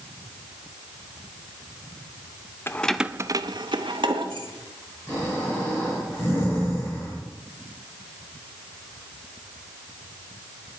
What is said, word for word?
(no speech)